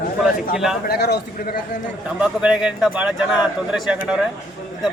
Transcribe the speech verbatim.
ಅನುಕೂಲ ಸಿಕ್ಕಿಲ್ಲ. ತಂಬಾಕು ಬೆಳೆಗಳಿಂದ ಭಾಳ ಜನ ತೊಂದರೆ ಸಿಗಾಕೊಂಡವ್ರೆ.